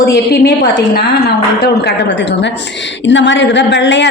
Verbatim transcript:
அது எப்பயுமே பார்த்தீங்கன்னா நான் உங்கள்கிட்ட ஒன்று காட்ட பார்த்துக்கோங்க. இந்த மாதிரி இருக்கிற வெள்ளையாக